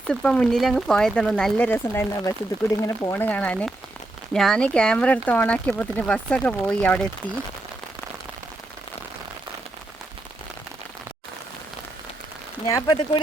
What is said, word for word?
ബസ്സിപ്പം മുന്നിൽ അങ്ങ് പോയതുള്ളൂ. നല്ല രസമുണ്ടായിരുന്നു ആ ബസ് ഇത് കൂടി ഇങ്ങനെ പോണ് കാണാൻ. ഞാൻ ക്യാമറ എടുത്ത് ഓണാക്കിയപ്പോൾ തന്നെ ബസ്സൊക്കെ പോയി അവിടെ എത്തി. ഞാൻ അപ്പോൾ ഇത് കൂടി